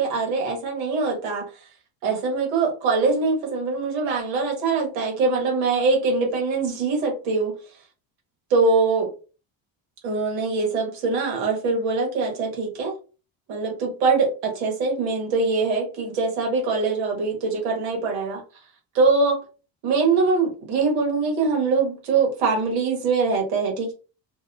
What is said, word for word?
अरे ऐसा नहीं होता। ऐसा मेरे को कॉलेज नहीं पसंद पर मुझे बैंगलोर अच्छा लगता है कि मतलब मैं एक इंडिपेंडेंस जी सकती हूँ। तो उन्होंने ये सब सुना और फिर बोला कि अच्छा ठीक है, मतलब तू पढ़ अच्छे से, मेन तो ये है कि जैसा भी कॉलेज हो अभी तुझे करना ही पड़ेगा। तो मेन तो मैं यही बोलूँगी कि हम लोग जो फैमिलीज़ में रहते हैं, ठीक